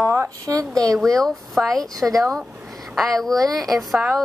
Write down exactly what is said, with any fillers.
Auction, they will fight, so don't. I wouldn't if I